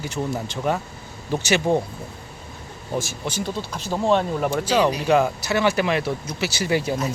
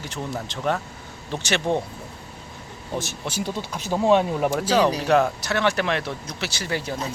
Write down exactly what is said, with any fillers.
좋은 난초가 녹채보, 뭐 어신, 어신도도 값이 너무 많이 올라버렸죠. 네네. 우리가 촬영할 때만 해도 육백, 칠백이었는데